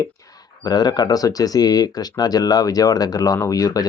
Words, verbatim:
brother address వచ్చేసి కృష్ణా జిల్లా విజయవాడ దగ్గరలో ఉన్న ఉయ్యూరుగా